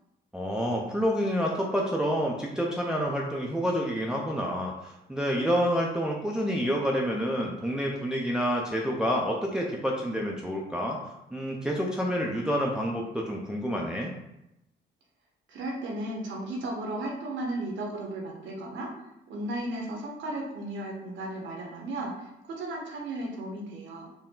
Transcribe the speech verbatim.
어, 플로깅이나 텃밭처럼 직접 참여하는 활동이 효과적이긴 하구나. 근데 이런 활동을 꾸준히 이어가려면은 동네 분위기나 제도가 어떻게 뒷받침되면 좋을까? 음, 계속 참여를 유도하는 방법도 좀 궁금하네. 그럴 때는 정기적으로 활동하는 리더 그룹을 만들거나 온라인에서 성과를 공유할 공간을 마련하면 꾸준한 참여에 도움이 돼요.